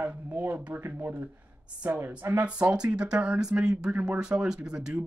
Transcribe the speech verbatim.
have more brick and mortar sellers. I'm not salty that there aren't as many brick and mortar sellers because I do